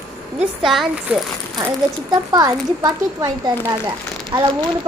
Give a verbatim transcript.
இது ஸ்டாண்ட்ஸு. எங்கள் சித்தப்பா அஞ்சு பாக்கெட் வாங்கி தந்தாங்க. அதில் மூணு